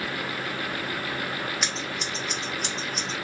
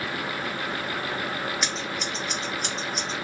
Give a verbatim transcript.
(no speech)